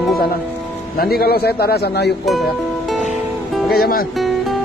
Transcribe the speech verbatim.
Tunggu sana. Nanti kalau saya taruh sana, yuk call saya. Oke, Jaman.